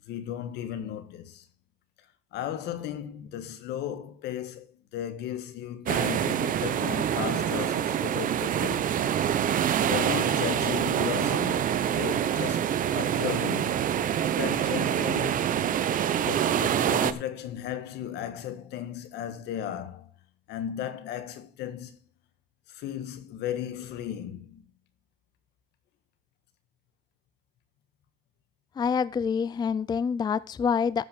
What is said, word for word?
we don't even notice. I also think the slow pace there gives you time to reflect on past choices without guilt. They don't judge you aggressively, they just observe you. And that gentle reflection helps you accept things as they are, and that acceptance feels very freeing. I agree and think that's why the